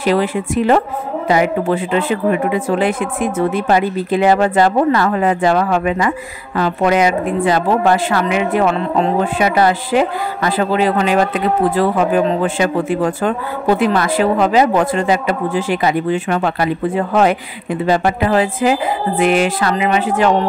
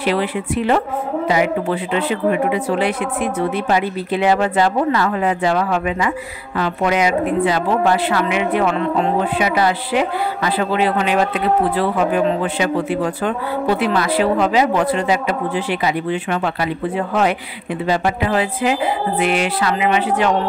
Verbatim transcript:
সেও এসেছিল, তাই একটু বসে টসে ঘুরে টুরে চলে এসেছি। যদি পারি বিকেলে আবার যাব, না হলে আর যাওয়া হবে না, পরে একদিন যাব। বা সামনের যে অমাবস্যাটা আসছে, আশা করি ওখানে এবার থেকে পুজোও হবে। অমাবস্যা প্রতি বছর প্রতি মাসেও হবে, আর বছরে তো একটা পুজো, সেই কালী পুজোর সময় কালী পুজো হয়। কিন্তু ব্যাপারটা হয়েছে যে সামনের মাসে যে